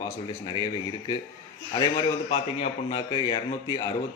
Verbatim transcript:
Possibilities நிறையவே இருக்குது. அதே மாதிரி வந்து பார்த்தீங்க அப்படின்னாக்க இரநூத்தி அறுபத்தி